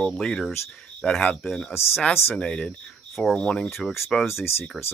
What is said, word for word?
leaders that have been assassinated for wanting to expose these secrets.